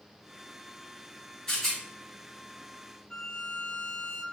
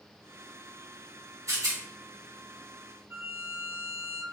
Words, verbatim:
(no speech)